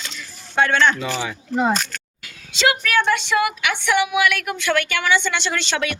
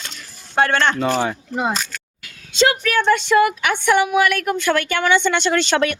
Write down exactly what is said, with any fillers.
পারবে না নয় নয় সুপ্রিয় দর্শক আসসালামু আলাইকুম সবাই কেমন আছেন আশা করি সবাই